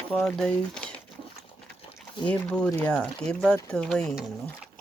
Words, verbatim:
падають, і буряк, і ботвину.